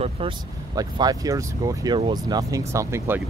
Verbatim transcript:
workers. Like five years ago here was nothing, something like